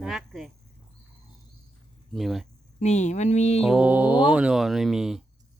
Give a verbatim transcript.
รักเลยมีไหมนี่มันมีอยู่โอ้โน่ไม่มี